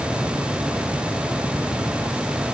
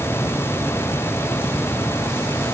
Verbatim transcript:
(no speech)